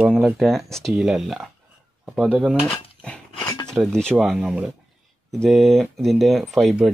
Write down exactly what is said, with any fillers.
സംഭവങ്ങളൊക്കെ സ്റ്റീലല്ല. അപ്പോൾ അതൊക്കെ ഒന്ന് ശ്രദ്ധിച്ച് വാങ്ങാം നമ്മൾ. ഇത് ഇതിൻ്റെ ഫൈബർ